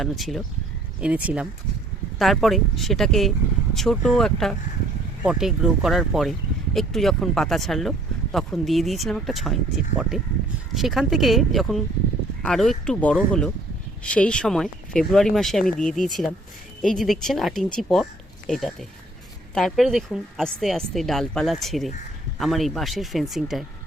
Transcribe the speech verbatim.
ছিল, এনেছিলাম। তারপরে সেটাকে ছোট একটা পটে গ্রো করার পরে একটু যখন পাতা ছাড়লো তখন দিয়ে দিয়েছিলাম একটা ছয় ইঞ্চির পটে। সেখান থেকে যখন আরও একটু বড় হলো সেই সময় ফেব্রুয়ারি মাসে আমি দিয়ে দিয়েছিলাম এই যে দেখছেন আট ইঞ্চি পট এটাতে। তারপরে দেখুন আস্তে আস্তে ডালপালা ছেড়ে আমার এই বাঁশের ফেন্সিংটায়